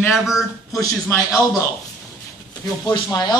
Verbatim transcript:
never pushes my elbow. He'll push my elbow.